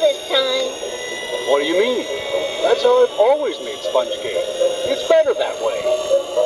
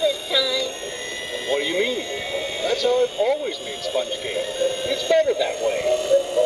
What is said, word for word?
this time. What do you mean? That's how I've always made sponge cake. It's better that way.